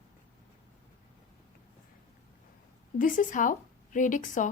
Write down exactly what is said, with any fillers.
This is how Redick saw